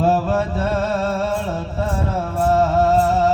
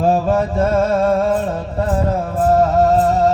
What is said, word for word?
ભવજળ તરવા